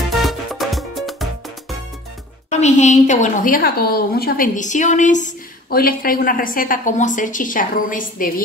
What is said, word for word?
Hola mi gente, buenos días a todos, muchas bendiciones. Hoy les traigo una receta cómo hacer chicharrones de